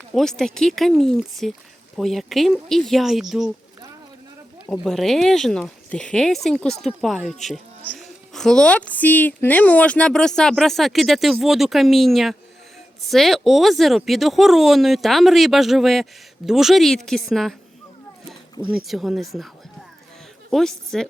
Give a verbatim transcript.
ось такі камінці, по яким і я йду, обережно, тихесенько ступаючи. Хлопці, не можна броса, броса кидати в воду каміння. Це озеро під охороною, там риба живе, дуже рідкісна. Вони цього не знали. Ось це